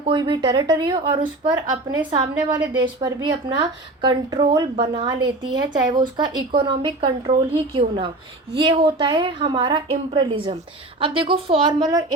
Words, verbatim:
कोई भी टेरिटरी हो और उस पर अपने सामने वाले देश पर भी अपना कंट्रोल बना लेती है, चाहे वो उसका इकोनॉमिक कंट्रोल ही क्यों ना हो। ये होता है हमारा इम्पीरियलिज्म। अब देखो फॉर्मल और